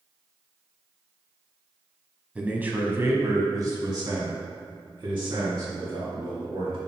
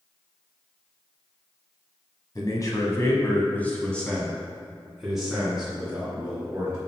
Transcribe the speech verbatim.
The nature of vapor is to ascend. It ascends without real port.